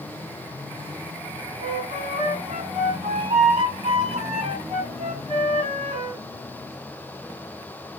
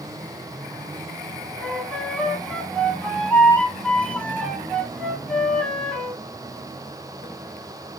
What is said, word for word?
(no speech)